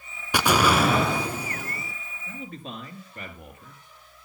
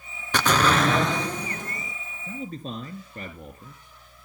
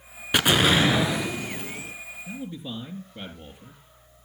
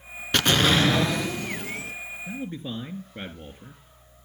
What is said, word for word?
That'll be fine, cried Walter.